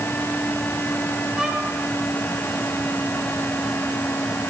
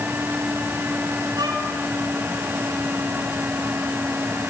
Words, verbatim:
(no speech)